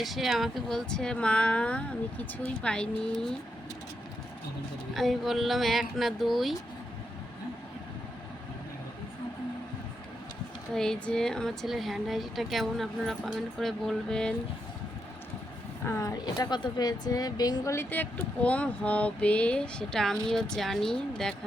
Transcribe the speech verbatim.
এসে আমাকে বলছে মা আমি কিছুই পাইনি। আমি বললাম এক না দুই। তো এই যে আমার ছেলের হ্যান্ড রাইটিংটা কেমন আপনারা কমেন্ট করে বলবেন। আর এটা কত পেয়েছে, বেঙ্গলিতে একটু কম হবে সেটা আমিও জানি, দেখা